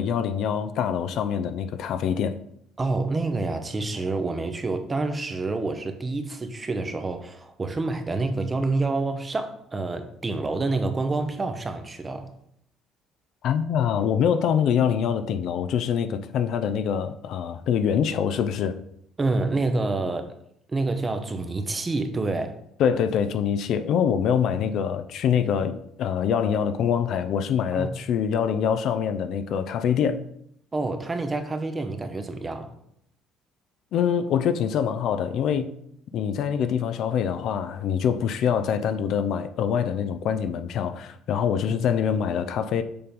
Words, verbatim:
幺零幺大楼上面的那个咖啡店。哦，那个呀，其实我没去，当时我是第一次去的时候，我是买的那个幺零幺上，呃，顶楼的那个观光票上去的。啊，我没有到那个幺零幺的顶楼，就是那个看它的那个呃那个圆球是不是？嗯，那个那个叫阻尼器，对。对对对，阻尼器，因为我没有买那个去那个呃幺零幺的观光台，我是买了去幺零幺上面的那个咖啡店。哦，他那家咖啡店你感觉怎么样？嗯，我觉得景色蛮好的，因为你在那个地方消费的话，你就不需要再单独的买额外的那种观景门票。然后我就是在那边买了咖啡，